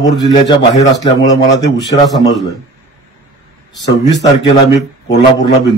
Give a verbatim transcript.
कोल्हापूर जिल्ह्याच्या बाहेर असल्यामुळे मला ते उशिरा समजलं. सव्वीस तारखेला मी कोल्हापूरला